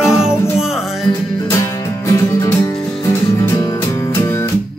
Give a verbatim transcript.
all one.